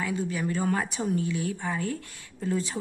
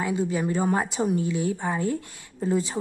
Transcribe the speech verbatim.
anh tụi biển bị đó mà chồng ní lấy bà đấy, bây giờ